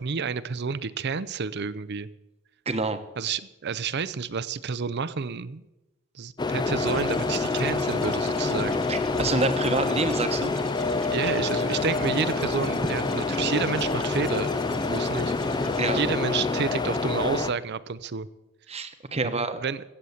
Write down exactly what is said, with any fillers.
nie eine Person gecancelt irgendwie. Genau. Also ich, also ich weiß nicht, was die Personen machen, hätte sollen, damit ich die canceln würde, sozusagen. Also in deinem privaten Leben, sagst du? Ja, yeah, ich, also ich denke mir, jede Person, ja, natürlich jeder Mensch macht Fehler, muss nicht. Ja. Jeder Mensch tätigt auch dumme Aussagen ab und zu. Okay, aber wenn